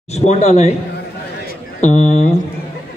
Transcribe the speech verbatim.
Respond आलाय.